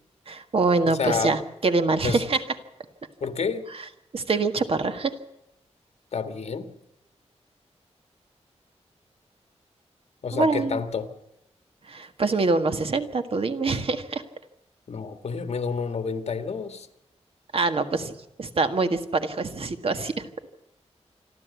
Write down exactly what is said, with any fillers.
Uy, O no, pues ya, sea, quedé mal. pues, ¿por qué? Estoy bien chaparra. Está bien. O sea, ¿qué Bueno, tanto? pues mido uno sesenta, tú dime. No, pues yo mido uno noventa y dos. Ah, no, pues sí, está muy disparejo esta situación.